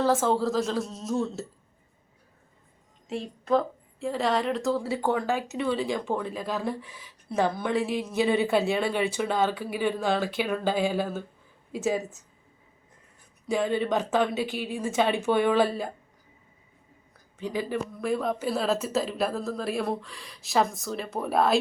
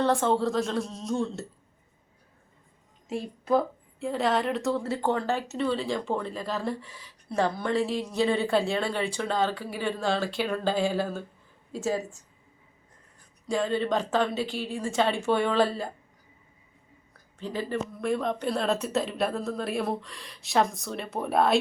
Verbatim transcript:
ഉള്ള സൗഹൃദങ്ങൾ ഇന്നും ഉണ്ട്. ഇപ്പോൾ ഞാൻ ആരെടുത്തും ഒന്നിന് കോണ്ടാക്റ്റിന് പോലും ഞാൻ പോണില്ല. കാരണം നമ്മളിനി ഇങ്ങനെ ഒരു കല്യാണം കഴിച്ചുകൊണ്ട് ആർക്കെങ്കിലും ഒരു നാണക്കേടുണ്ടായാലെന്ന് വിചാരിച്ച് ഞാനൊരു ഭർത്താവിൻ്റെ കീഴിൽ നിന്ന് ചാടിപ്പോയോളല്ല. പിന്നെ എൻ്റെ ഉമ്മയും വാപ്പയും നടത്തി തരില്ല. അതെന്തെന്നറിയാമോ? ഷംസൂനെ പോലെ ആയി